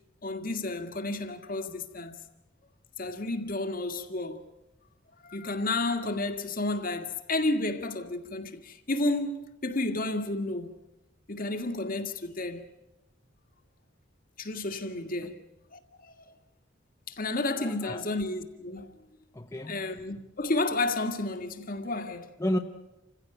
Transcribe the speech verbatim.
on this um, connection across distance. It has really done us well. You can now connect to someone that's anywhere part of the country, even people you don't even know. You can even connect to them through social media. And another thing it has done is, Okay. um, okay, you want to add something on it? You can go ahead. No, no.